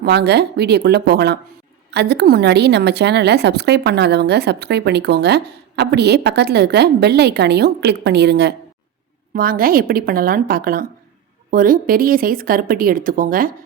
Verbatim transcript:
வாங்க வீடியோக்குள்ளே போகலாம். அதுக்கு முன்னாடி நம்ம சேனலை சப்ஸ்கிரைப் பண்ணாதவங்க சப்ஸ்கிரைப் பண்ணிக்கோங்க. அப்படியே பக்கத்தில் இருக்கிற பெல் ஐக்கானையும் கிளிக் பண்ணிடுங்க. வாங்க எப்படி பண்ணலான்னு பார்க்கலாம். ஒரு பெரிய சைஸ் கருப்பட்டி எடுத்துக்கோங்க.